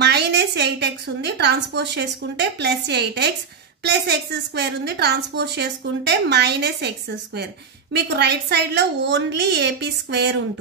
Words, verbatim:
Minus eight X ఉంది, transpose చేసుకుంటే plus eight X, plus X square ఉంది, transpose చేసుకుంటే మైనస్ ఎక్స్ స్క్వేర్. మీకు రైట్ సైడ్లో ఓన్లీ ఏపీ స్క్వేర్ ఉంటుంది.